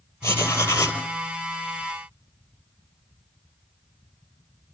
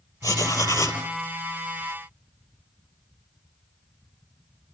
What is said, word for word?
(no speech)